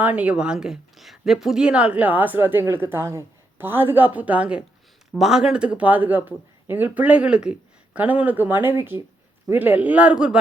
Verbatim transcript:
நீங்கள் வாங்க, இந்த புதிய நாட்களில் ஆசீர்வாதத்தை எங்களுக்கு தாங்க, பாதுகாப்பு தாங்க, வாகனத்துக்கு பாதுகாப்பு, எங்கள் பிள்ளைகளுக்கு, கணவனுக்கு, மனைவிக்கு, வீட்டில் எல்லாருக்கும் ஒரு